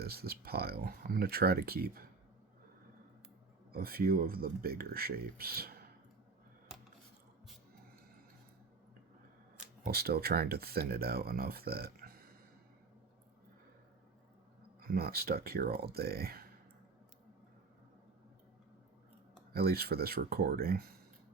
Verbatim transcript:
this, this pile. I'm going to try to keep a few of the bigger shapes while still trying to thin it out enough that I'm not stuck here all day. At least for this recording.